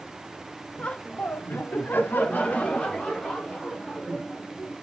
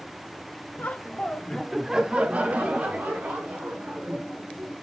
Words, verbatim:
(no speech)